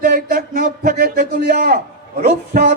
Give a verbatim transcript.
টেকনাফ থেকে তেতুলিয়া, রূপসা